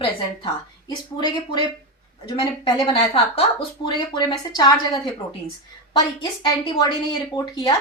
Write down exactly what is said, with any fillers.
Present था। इस पूरे के पूरे जो मैंने पहले बनाया था आपका, उस पूरे के पूरे में से चार जगह थे प्रोटीन्स, पर इस एंटीबॉडी ने ये रिपोर्ट किया